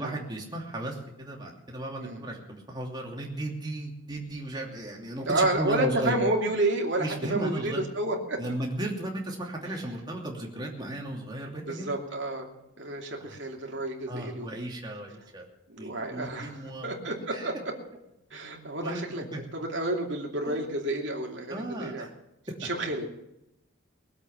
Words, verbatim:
واحد بيسمعها بس كده بعد كده بقى بعد الكبر عشان كان بيسمعها وهو صغير أغنية ديدي، ديدي مش عارف إيه، يعني أنا ما كنتش آه، فاهمها ولا وأنا أنت فاهم صغير، هو بيقول إيه ولا مش حتى فاهم فاهمها هو وأنا بيقول إيه، بس صغير، هو لمّا كبرت بقى بقيت أسمعها تاني عشان مرتبطة بذكريات معايا أنا وصغير بقيت أجيبها. بالضبط آه، أغنية الشاب آه، خالد الرايق الجزائري آه، و وعيشة، وعيشة وع وحلوة. واضح شكلك مرتبط أوي بال بالراي الجزائري أو الأغاني آه. الجزائرية عامةً. الشاب خالد.